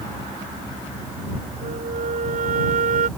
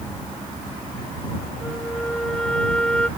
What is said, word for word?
(no speech)